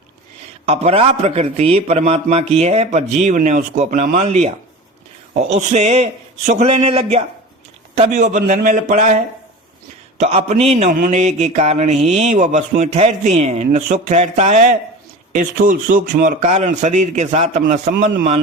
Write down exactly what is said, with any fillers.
अपरा प्रकृति परमात्मा की है, पर जीव ने उसको अपना मान लिया और उससे सुख लेने लग गया, तभी वो बंधन में पड़ा है। तो अपनी न होने के कारण ही वह वस्तुएं ठहरती हैं, न सुख ठहरता है। स्थूल, सूक्ष्म और कारण शरीर के साथ अपना संबंध मान